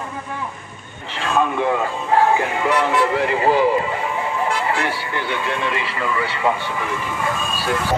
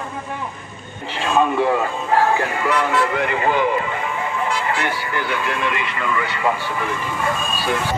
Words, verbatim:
Hunger can burn the very world. This is a generational responsibility.